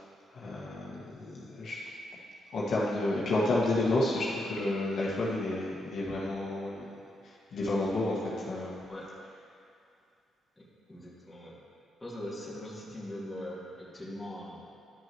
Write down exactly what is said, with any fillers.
Heu, je en termes de et puis en termes d'élégance, je trouve que le l'iPhone il est il est vraiment il est vraiment beau en fait, heu Ouais. E exactement, ouais. Je pense, heu, ça constitue même, heu, actuellement un